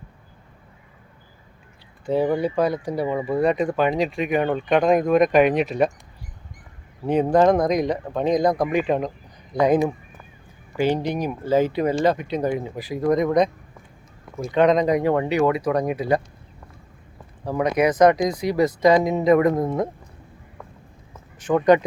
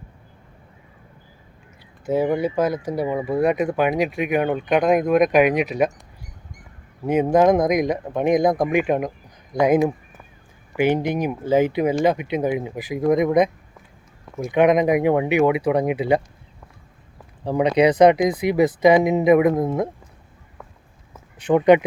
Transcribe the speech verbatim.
തേവള്ളിപ്പാലത്തിൻ്റെ മുകളിൽ പുതുതായിട്ട് ഇത് പണിഞ്ഞിട്ടിരിക്കുകയാണ്. ഉദ്ഘാടനം ഇതുവരെ കഴിഞ്ഞിട്ടില്ല. ഇനി എന്താണെന്നറിയില്ല. പണിയെല്ലാം കംപ്ലീറ്റാണ്. ലൈനും പെയിൻറ്റിങ്ങും ലൈറ്റും എല്ലാ ഫിറ്റും കഴിഞ്ഞു. പക്ഷേ ഇതുവരെ ഇവിടെ ഉദ്ഘാടനം കഴിഞ്ഞ് വണ്ടി ഓടി തുടങ്ങിയിട്ടില്ല. നമ്മുടെ K S R T C bus സ്റ്റാൻഡിൻ്റെ അവിടെ നിന്ന് ഷോർട്ട് കട്ട്